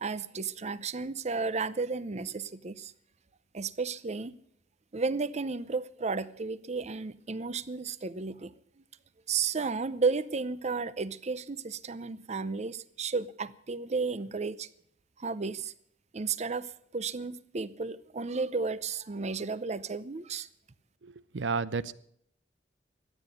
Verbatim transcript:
as distractions uh, rather than necessities, especially when they can improve productivity and emotional stability. So, do you think our education system and families should actively encourage hobbies instead of pushing people only towards measurable achievements? Yeah, that's